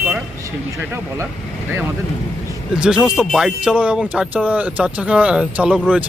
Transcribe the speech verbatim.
করার সেই বিষয়টাও বলার, এটাই আমাদের মূল উদ্দেশ্য। যে সমস্ত বাইক চালক এবং চার চাকা চার চাকা চালক রয়েছে